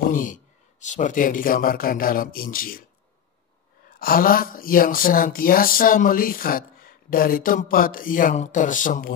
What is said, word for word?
sembunyi seperti yang digambarkan dalam Injil. Allah yang senantiasa melihat dari tempat yang tersembunyi.